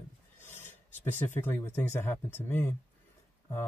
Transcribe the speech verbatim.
specifically with things that happened to me.